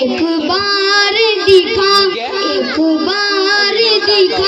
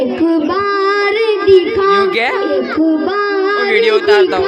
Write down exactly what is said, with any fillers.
एक बार दिखा, एक बार दिखा।